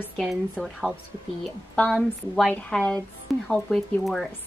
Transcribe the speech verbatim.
skin, so it helps with the bumps, whiteheads, help with your